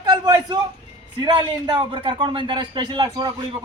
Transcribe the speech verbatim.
ಕಲ್ ಬಾಯ್ಸು ಸಿರಾಲಿಯಿಂದ ಒಬ್ರು ಕರ್ಕೊಂಡು ಬಂದಿದ್ದಾರೆ ಸ್ಪೆಷಲ್ ಆಗಿ ಸೋಡಾ ಕುಡಿಬೇಕು